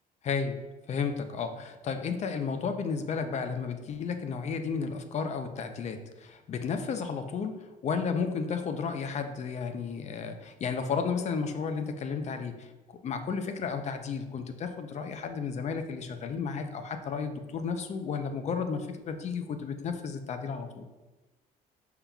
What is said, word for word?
هايل، فهمتك آه. طيب أنت الموضوع بالنسبة لك بقى لمّا بتيجي لك النوعية دي من الأفكار أو التعديلات، بتنفّذ على طول والّا ممكن تاخد رأي حد يعني آآ، يعني لو فرضنا مثلًا المشروع اللي أنت اتكلمت عليه، ك مع كل فكرة أو تعديل كنت بتاخد رأي حد من زمايلك اللي شغالين معاك أو حتى رأي الدكتور نفسه والّا مجرد ما الفكرة بتيجي كنت بتنفّذ التعديل على طول؟